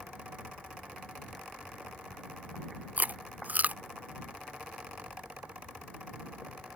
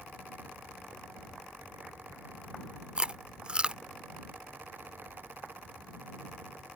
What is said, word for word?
(no speech)